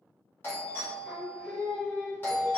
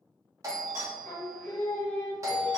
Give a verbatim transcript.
(no speech)